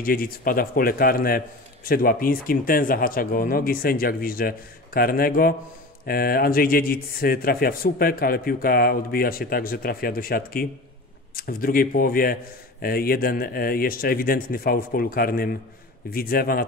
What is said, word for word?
Dziedzic wpada w pole karne przed Łapińskim, ten zahacza go o nogi, sędzia gwizdże karnego. Andrzej Dziedzic trafia w słupek, ale piłka odbija się tak, że trafia do siatki. W drugiej połowie jeden jeszcze ewidentny faul w polu karnym Widzewa.